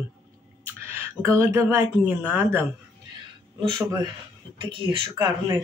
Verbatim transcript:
Голодовать не надо. Ну, чтобы такие шикарные